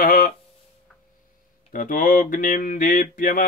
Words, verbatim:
ततोऽग्निं दीप्यमान